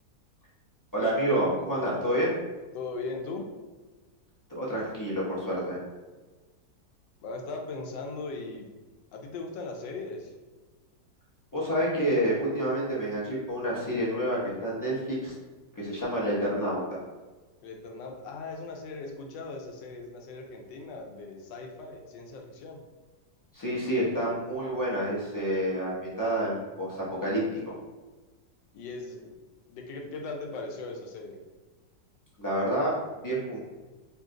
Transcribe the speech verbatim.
Hola amigo, ¿cómo andas? ¿Todo bien? ¿Todo bien tú? Todo tranquilo, por suerte. Va a estar pensando y... ¿A ti te gustan las series? Vos sabés que últimamente me enganché con una serie nueva que está en Netflix que se llama El Eternauta. El Eternauta. Ah, es una serie, he escuchado de esa serie, es una serie argentina de sci-fi, ciencia ficción. Sí, sí, está muy buena, es eh, ambientada en posapocalíptico. Y es... ¿De qué, qué tal te pareció esa serie? La verdad, diez puntos.